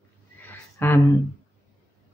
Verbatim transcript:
Um,